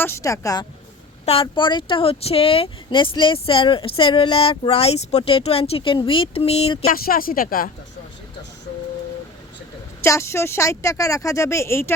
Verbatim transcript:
দশ টাকা। তারপরেরটা হচ্ছে Nestle Cerelac rice potato and chicken with milk চারশো আশি টাকা, চারশো ষাট টাকা রাখা যাবে। এইটা